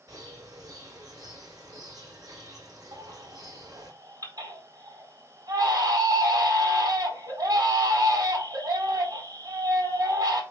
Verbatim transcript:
(no speech)